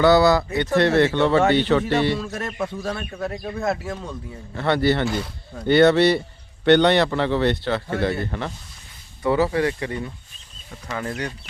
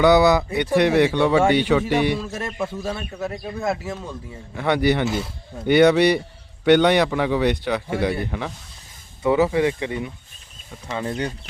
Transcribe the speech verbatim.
ਬੜਾ ਵਾ ਇੱਥੇ ਵੇਖ ਲਓ ਵੱਡੀ ਛੋਟੀ ਫੋਨ ਕਰੇ ਪਸ਼ੂ ਦਾ ਨਾ ਕਰੇ ਕਿਉਂਕਿ ਸਾਡੀਆਂ ਮੁੱਲਦੀਆਂ ਜੀ। ਹਾਂਜੀ ਹਾਂਜੀ ਇਹ ਆ ਵੀ ਪਹਿਲਾਂ ਹੀ ਆਪਣਾ ਕੋ ਵੇਚ ਚਾਖ ਕੇ ਲੈ ਜੀ ਹਨਾ। ਤੋਰੋ ਫਿਰ ਇੱਕ ਵਾਰੀ ਨੂੰ ਥਾਣੇ ਦੇ